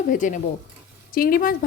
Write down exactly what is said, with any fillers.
ভেজে নেব। চিংড়ি মাছ